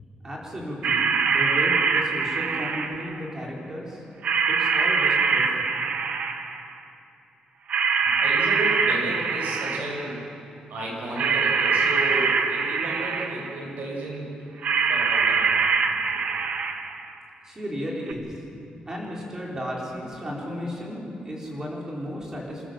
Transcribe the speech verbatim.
Absolutely. The way the social commentary, the characters, it's all just perfect. Elizabeth Bennet is such an iconic character, so independent, i- intelligent for her time. She really is. And mister Darcy's transformation is one of the most satisfying